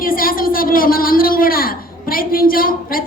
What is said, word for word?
ఈ శాసనసభలో మనం అందరం కూడా ప్రయత్నించాం.